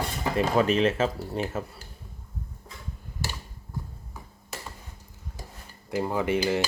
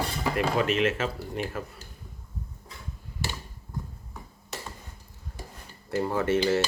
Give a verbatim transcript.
เต็มพอดีเลยครับนี่ครับเต็มพอดีเลย